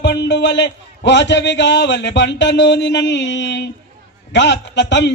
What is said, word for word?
పండువలే వాచవి గావలే పంట నూనినన్ గాతల తం